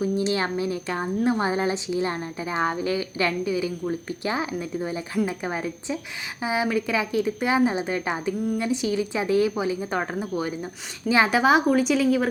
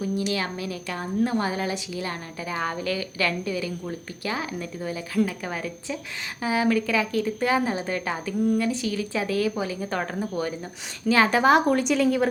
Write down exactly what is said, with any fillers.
കുഞ്ഞിനെയും അമ്മേനെയൊക്കെ അന്ന് മുതലുള്ള ശീലമാണ് കേട്ടോ. രാവിലെ രണ്ടുപേരെയും കുളിപ്പിക്കുക, എന്നിട്ട് ഇതുപോലെ കണ്ണൊക്കെ വരച്ച് മിടുക്കരാക്കി ഇരുത്തുക എന്നുള്ളത് കേട്ടോ. അതിങ്ങനെ ശീലിച്ച് അതേപോലെ ഇങ്ങനെ തുടർന്ന് പോരുന്നു. ഇനി അഥവാ കുളിച്ചില്ലെങ്കിൽ ഇവർ